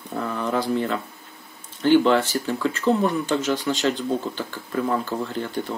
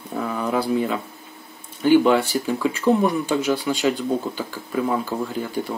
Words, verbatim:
размера. Либо офсетным крючком можно также оснащать сбоку, так как приманка в игре от этого